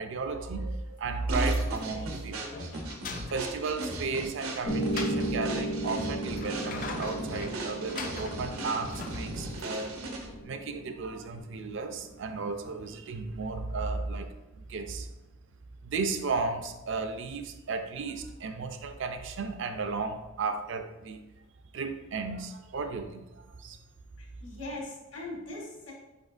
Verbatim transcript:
ideology and pride among people. Festivals, fairs, and communication gatherings often be welcomed outside uh, with open arms, makes uh, making the tourism feel less and also visiting more uh, like guests. This forms uh, leaves at least emotional connection and along after the trip ends. What do you think of this? Yes, and this